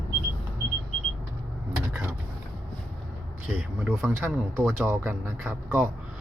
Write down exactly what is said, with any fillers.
นะครับโอเคมาดูฟังก์ชันของตัวจอกันนะครับก็